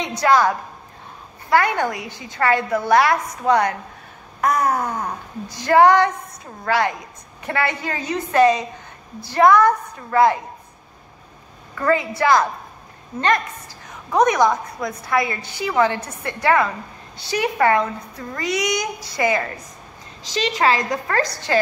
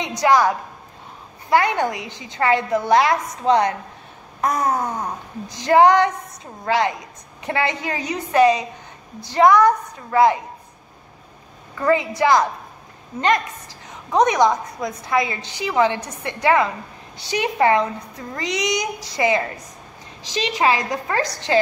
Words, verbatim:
Great job. Finally, she tried the last one. Ah, just right. Can I hear you say, just right? Great job. Next, Goldilocks was tired. She wanted to sit down. She found three chairs. She tried the first chair.